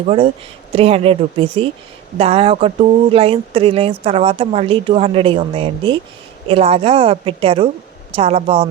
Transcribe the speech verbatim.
కూడా three hundred rupees. దా ఒక two lines three lines తర్వాత మళ్ళీ టూ హండ్రెడ్ ఉన్నాయండి. ఇలాగా పెట్టారు, చాలా బాగుంది.